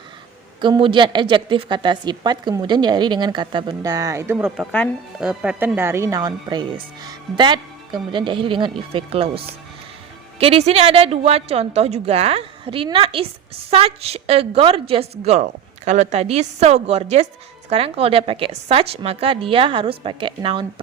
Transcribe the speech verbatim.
Kemudian adjektif kata sifat, kemudian diakhiri dengan kata benda. Itu merupakan uh, pattern dari noun phrase. That, kemudian diakhiri dengan effect clause. Oke, di sini ada dua contoh juga. Rina is such a gorgeous girl. Kalau tadi so gorgeous, sekarang kalau dia pakai such, maka dia harus pakai noun phrase.